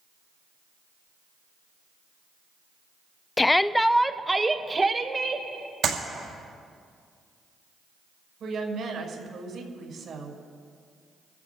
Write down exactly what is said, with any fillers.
Ten dollars? Are you kidding me? For young men, I suppose equally so.